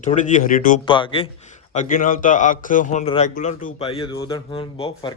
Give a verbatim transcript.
ਥੋੜੀ ਜਿਹੀ ਹਰੀ ਟੂਬ ਪਾ ਕੇ। ਅੱਗੇ ਨਾਲ ਤਾਂ ਅੱਖ ਹੁਣ ਰੈਗੂਲਰ ਟੂਬ ਪਾਈ ਹੈ ਦੋ ਦਿਨ, ਹੁਣ ਬਹੁਤ ਫਰਕ